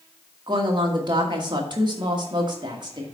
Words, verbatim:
Going along the dock, I saw two small smokestacks. They